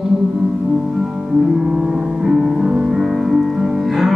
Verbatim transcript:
(no speech)